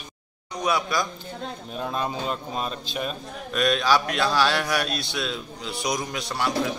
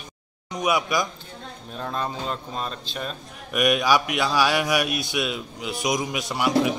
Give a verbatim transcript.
हुआ आपका? मेरा नाम हुआ कुमार अक्षय। आप यहाँ आए हैं इस शोरूम में सामान खरीद